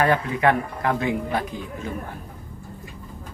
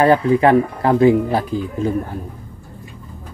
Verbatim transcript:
Saya belikan kambing lagi, belum anu.